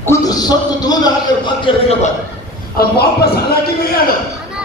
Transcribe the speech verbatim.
खुद स्वर्ग दूध आकर भाग कर रहेगा, अब वापस आना कि नहीं आना?